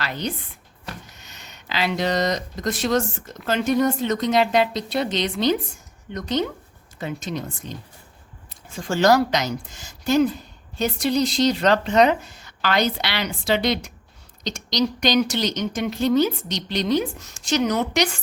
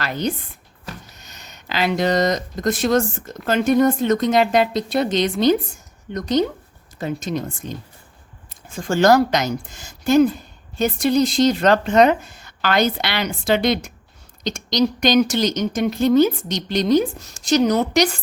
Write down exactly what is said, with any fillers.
eyes. And uh, because she was continuously looking at that picture, gaze means looking continuously. So for a long time. Then hastily she rubbed her eyes and studied it intently. Intently means deeply, means she noticed